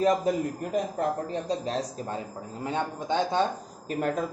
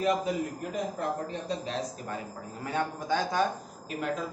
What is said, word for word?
Of the liquid and property of the gas के बारे में पढ़ेंगे। मैंने आपको बताया था कि मैटर